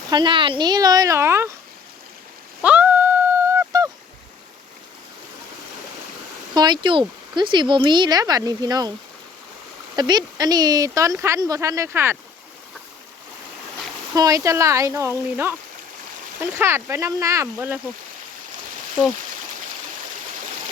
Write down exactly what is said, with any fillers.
ขนาดนี้เลยเหรอป๊อดหอยจูบคือสีโบมีแล้วบัดนี้พี่น้องตะบิดอันนี้ตอนคั้นบ่ทันได้ขาดหอยจะลายน้องนี่เนาะมันขาดไปน้ำน้ำหมดเลยพวกโอ้